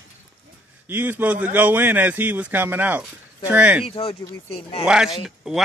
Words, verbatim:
You were supposed to go in as he was coming out. So Trent, he told you we seen that, watch, right? watch